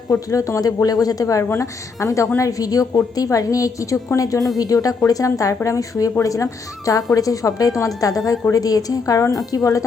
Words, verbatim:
করছিল তোমাদের বলে বোঝাতে পারবো না। আমি তখন আর ভিডিও করতেই পারিনি, এই কিছুক্ষণের জন্য ভিডিওটা করেছিলাম, তারপরে আমি শুয়ে পড়েছিলাম। চা করেছে সবটাই তোমাদের দাদাভাই করে দিয়েছে। কারণ কি বলো তো,